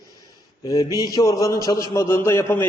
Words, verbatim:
Bir iki organın çalışmadığında yapamayacağımız